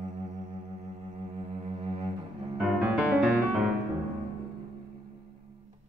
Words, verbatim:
(no speech)